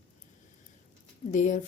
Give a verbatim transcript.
They are